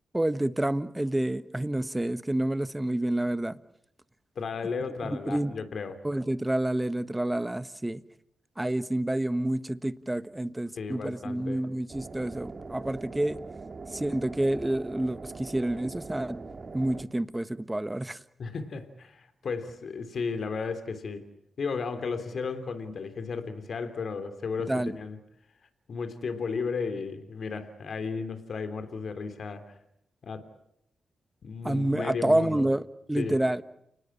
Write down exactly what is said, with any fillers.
O el de Trump, el de, ay, no sé, es que no me lo sé muy bien, la verdad. Tralale o El tralala, print yo creo. o el de tralalero, tralala, sí. Ahí se invadió mucho TikTok, entonces Sí, me parece muy, bastante. muy chistoso. Aparte que siento que l- los que hicieron eso estaban mucho tiempo desocupados, la verdad. Pues eh, sí, la verdad es que sí. Digo, aunque los hicieron con inteligencia artificial, pero seguro sí Total. tenían mucho tiempo libre y mira, ahí nos trae muertos de risa a A, me- a medio todo el mundo. mundo, Sí, literal.